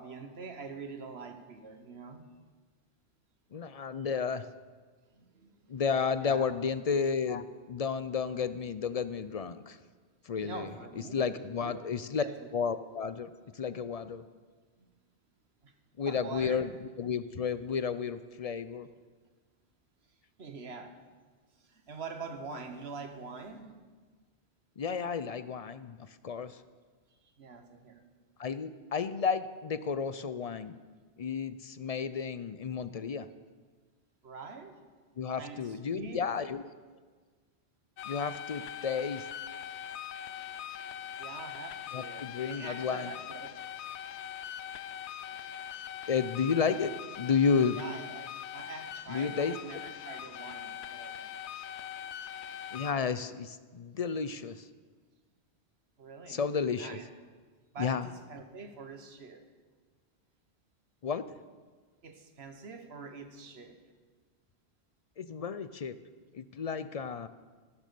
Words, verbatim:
Ambiente, I really don't like beer, you know? Nah, the the the Yeah, yeah. aguardiente don't don't get me don't get me drunk. No, Really, for it's like me, what it's like listen, water. It's like a water with a weird water. with a weird, with a weird flavor. Yeah. And what about wine? Do you like wine? Yeah, yeah, I like wine, of course. Yeah, same here. I I like the Corozo wine. It's made in in Monteria. Right? You have And to it's you sweet. yeah you you have to taste. Yeah, I have You have to to. drink And that it's wine. delicious. Uh, do you like it? Do you Yeah, I like it. I have do you tried, but taste I it? never tried the wine. So, Yeah, it's, it's delicious. really? So delicious. But it's Yeah. expensive or it's cheap? What? It's expensive or it's cheap? It's very cheap. It's like uh